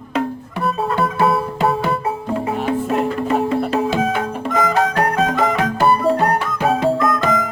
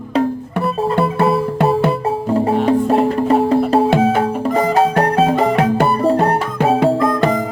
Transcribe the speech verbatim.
(no speech)